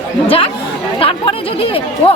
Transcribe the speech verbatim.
যাক, তারপরে যদি ও